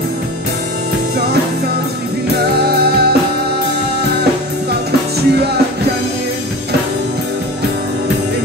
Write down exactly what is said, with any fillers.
dans un tribunal, parce que tu as gagné.